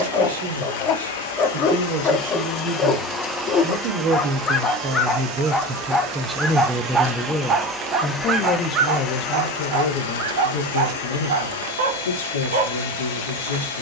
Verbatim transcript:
Assim, the thing is, if you need to, I've been working since probably birth control, since anywhere but in the world. And Queen Letty's will was not to have ordinance with the community. Its first will to have existed.